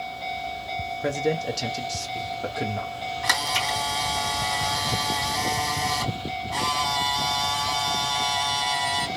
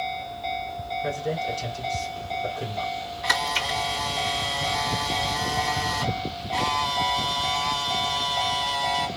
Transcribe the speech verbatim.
The President attempted to speak, but could not.